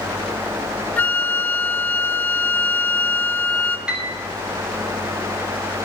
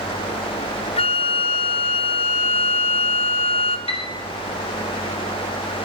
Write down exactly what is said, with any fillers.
(no speech)